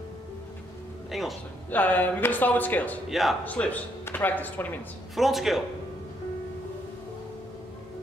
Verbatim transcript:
Engels. Uh, we're going to start with scales. Yeah. Slips. Practice, twenty minutes. Front scale.